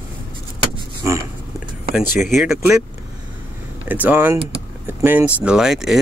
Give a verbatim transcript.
Once you hear the clip, it's on. It means the light is